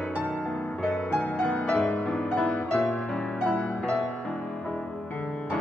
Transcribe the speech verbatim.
(no speech)